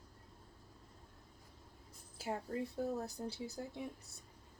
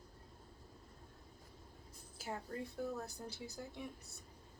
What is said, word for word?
Cap refill, less than two seconds.